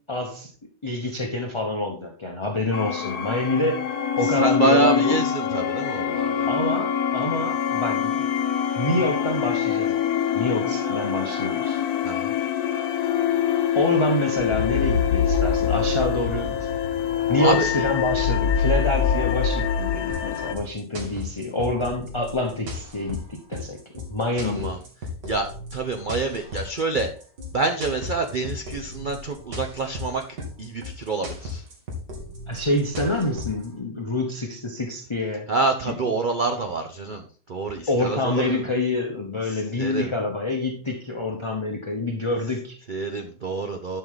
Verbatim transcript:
az ilgi çekeni falan olacak yani haberin olsun. Miami'de o kadar... Sen bayağı bir gezdin tabii değil mi oralarda? Ama ama bak New York'tan başlayacağız. New York'tan başlıyoruz. Tamam. Oradan mesela nereye gitmeyi istersin? Aşağı doğru New York City'den başladık. Philadelphia, Washington dedik mesela. Washington D C. Oradan Atlantic City'ye gittik desek. Miami. Tamam. Ya tabii Miami. Ya şöyle. Bence mesela deniz kıyısından çok uzaklaşmamak iyi bir fikir olabilir. Şey istemez misin? Route altmış altı diye. Ha tabii oralar da var canım. Doğru. Orta Amerika'yı böyle bindik arabaya gittik. Orta Amerika'yı bir gördük. Serim doğru doğru.